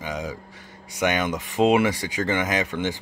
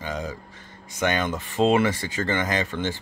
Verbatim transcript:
uh, say on the fullness that you're going to have from this